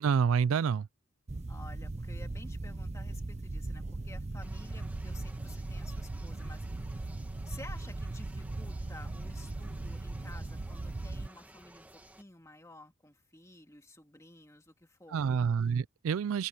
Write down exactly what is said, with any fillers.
Não, ainda não. Olha, porque eu ia bem te perguntar a respeito disso, né, porque a família eu sei que você tem a sua esposa, mas você acha que dificulta o estudo em casa quando tem uma família um pouquinho maior, com filhos, sobrinhos, o que for? Ah, e eu imagino